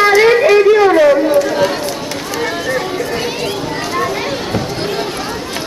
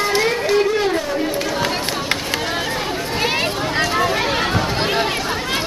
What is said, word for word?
davet ediyorum.